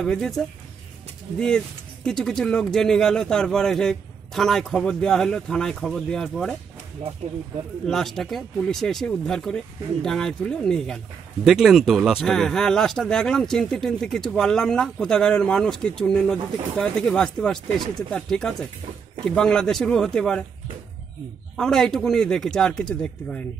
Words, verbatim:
বেঁধেছে দিয়ে কিছু কিছু লোক জেনে গেল। তারপরে সেই থানায় খবর দেওয়া হলো। থানায় খবর দেওয়ার পরে লাশটাকে পুলিশে এসে উদ্ধার করে ডাঙায় তুলে নিয়ে গেল। দেখলেন তো লাশটাকে? হ্যাঁ, লাশটা দেখলাম। চিনতে টিনতে কিছু পারলাম না। কোথাকারের মানুষ কি চুন্নি নদীতে কোথায় থেকে ভাসতে ভাসতে এসেছে তার ঠিক আছে, কি বাংলাদেশেরও হতে পারে। আমরা এইটুকুনি দেখেছি, আর কিছু দেখতে পাইনি।